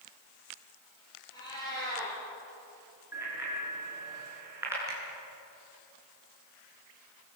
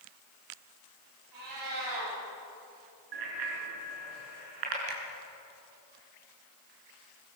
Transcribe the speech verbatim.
(no speech)